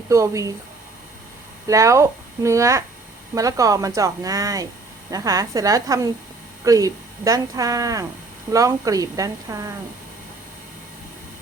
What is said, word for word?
ตัว V แล้วเนื้อมะละกอมันจะออกง่ายนะคะเสร็จแล้วทำกลีบด้านข้างร่องกลีบด้านข้าง